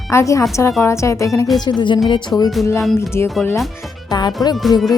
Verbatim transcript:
আর কি হাতছাড়া করা যায়। তো এখানে কিছু দুজন মিলে ছবি তুললাম, ভিডিও করলাম, তারপরে ঘুরে ঘুরে